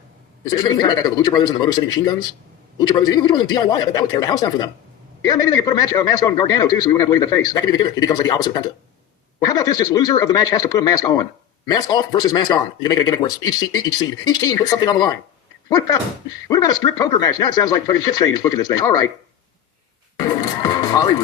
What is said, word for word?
Is there anything about like, the Lucha Brothers and the Motor City Machine Guns? Lucha Brothers, Lucha Brothers and D I Y, I bet that would tear the house down for them. Yeah, maybe they could put a, match, a mask on Gargano, too, so we wouldn't have to look at the face. That could be the gimmick. He becomes like the opposite of Penta. Well, how about this? Just loser of the match has to put a mask on. Mask off versus mask on. You can make it a gimmick where it's each, each seed. Each team puts something on the line. What about, what about a strip poker match? Now it sounds like fucking Shit Stain is booking this thing. All right. Hollywood.